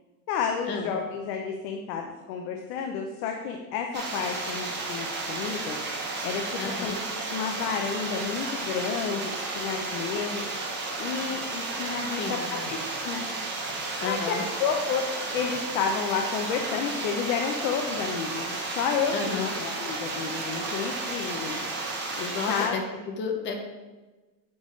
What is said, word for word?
Tá, os Hã. jovens ali sentados conversando, só que essa parte onde tinha as comidas, era tipo como Aham. se fosse uma varanda muito grande, tinha as mesas, e e tinha a mesa Sim. pra piscina. Daqui a Aham. pouco, eles estavam lá conversando, porque eles eram todos amigos, só eu que não Aham. era amiga deles, não conhecia eles. E Nossa, deve tá ter sido deve